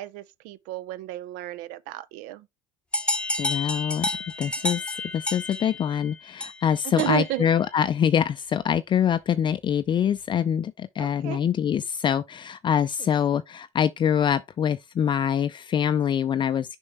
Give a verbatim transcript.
surprises people when they learn it about you? Well, this is this is a big one. Uh, so I grew uh, yeah, so I grew up in the eighties and, uh, Okay. nineties. So, uh, so I grew up with my family when I was